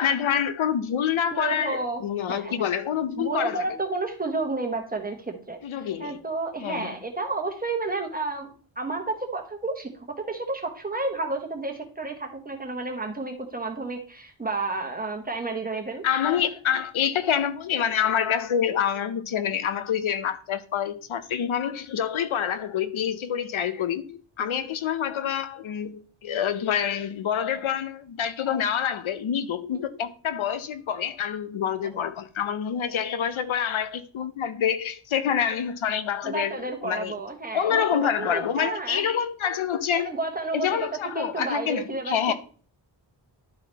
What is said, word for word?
মানে ধরেন কোনো ভুল না করার কি বলে কোনো ভুল করা যাবে তো কোনো সুযোগ নেই বাচ্চাদের ক্ষেত্রে, সুযোগই নেই। তো হ্যাঁ এটা অবশ্যই মানে আমার কাছে কথা হলো শিক্ষকতা পেশাটা সবসময় ভালো, সেটা যে সেক্টরে থাকুক না কেন, মানে মাধ্যমিক উচ্চ মাধ্যমিক বা প্রাইমারি লেভেল। আমি এটা কেন বলি, মানে আমার কাছে আমার হচ্ছে মানে আমার তো এই যে মাস্টার্স করার ইচ্ছা আছে, কিন্তু আমি যতই পড়ালেখা করি পিএইচডি করি যাই করি, আমি একটা সময় হয়তোবা ধরেন বড়দের পড়ানোর দায়িত্ব তো নেওয়া লাগবে, নিব, কিন্তু একটা বয়সের পরে আমি বড়দের পড়াবো না। আমার মনে হয় যে একটা বয়সের পরে আমার একটা স্কুল থাকবে, সেখানে আমি হচ্ছে অনেক বাচ্চাদের পড়াবো, অন্যরকম ভাবে পড়াবো, মানে এরকম কাছে হচ্ছে যেমন থাকে। হ্যাঁ